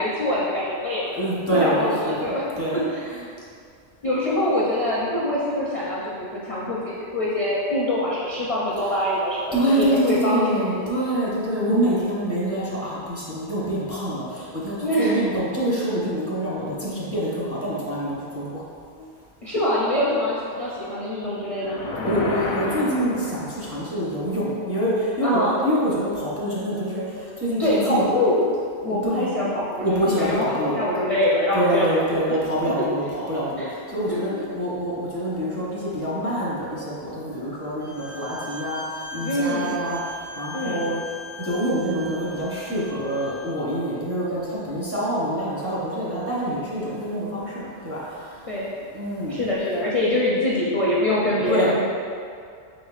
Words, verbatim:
没做对吧？也累。嗯，对啊，对。有时候我觉得会不会会想要，就比如说强迫自己去做一些运动嘛，释放很多多巴胺的时候，就是会帮助。对对，我每天别人都在说啊，不行，又变胖了，我一定要去做运动，这个说不定能够让我的精神变得更好，但我从来没有去做过。是吗？你们有什么比较喜欢的运动之类的？我我最近想去尝试游泳，因为因为我、啊、因为我觉得跑步真的就是最近对跑步，我不太喜欢跑步，我不喜欢跑步，太累了，对对对，我跑不了步，我跑不了步，所以我觉得我我我觉得比如说一些比较慢的一些活动，比如说那个普拉提呀、瑜伽呀，然后游泳这种可能比较适合我一点，就是它可能消耗能量消耗不是很大，但是也是一种运动的方式，对吧？对，嗯，是的，是的，而且也就是你自己做，也不用跟别人。